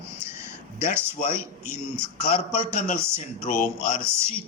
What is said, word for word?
That's why in carpal tunnel syndrome or C